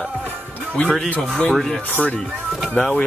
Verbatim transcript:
We pretty, need to win pretty, this. pretty. Now we